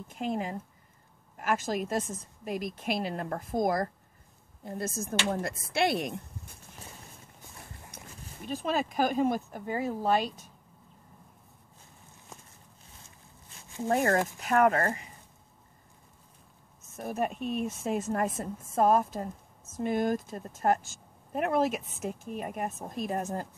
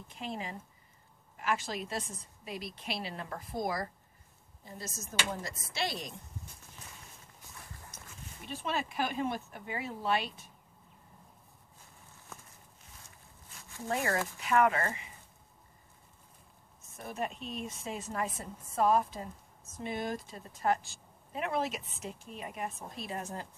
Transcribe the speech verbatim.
Canaan. Actually, this is baby Canaan number four, and this is the one that's staying. You just want to coat him with a very light layer of powder so that he stays nice and soft and smooth to the touch. They don't really get sticky, I guess. Well, he doesn't.